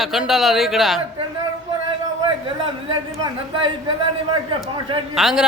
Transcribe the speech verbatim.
Khandala રેકડા આંગરા